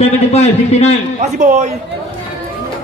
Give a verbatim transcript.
seventy-five, sixty-nine. Masih boy.